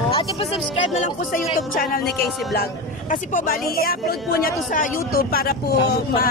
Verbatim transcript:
At ipa-subscribe na lang po sa YouTube channel ni Casey Vlog. Kasi po, bali, i-upload po niya to sa YouTube para po ma